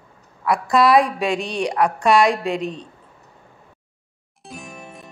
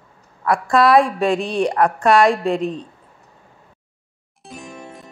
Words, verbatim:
acai berry, acai berry.